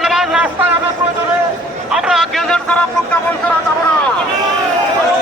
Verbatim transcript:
রাস্তায় আমরা প্রয়োজনে আমরা গেজেট ছাড়া প্রজ্ঞাপন ছাড়া যাবো না।